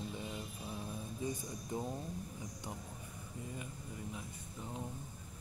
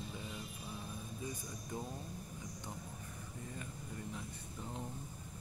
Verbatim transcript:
And uh, there's a dome at top of here, very nice dome.